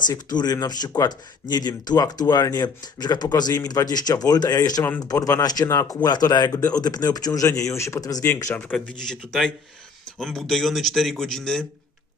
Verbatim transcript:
którym na przykład, nie wiem, tu aktualnie na przykład pokazuje mi dwadzieścia wolt, a ja jeszcze mam po dwanaście na akumulatora, jak odepnę obciążenie i on się potem zwiększa. Na przykład widzicie tutaj, on był dojony cztery godziny,